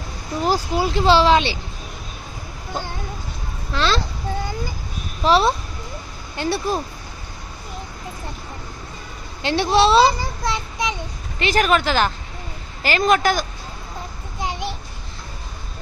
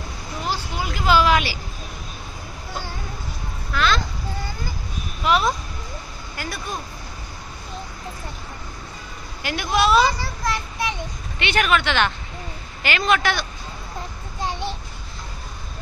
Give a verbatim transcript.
నువ్వు స్కూల్కి పోవాలి. పోవు? ఎందుకు ఎందుకు పోవు? టీచర్ కొడుతుందా? ఏం కొట్టదు.